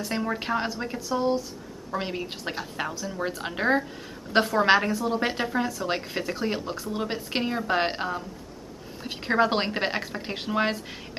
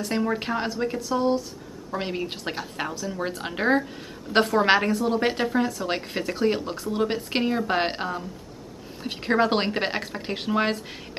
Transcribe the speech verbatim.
the same word count as Wicked Souls, or maybe just like a thousand words under. The formatting is a little bit different, so like physically it looks a little bit skinnier, but um, if you care about the length of it expectation wise,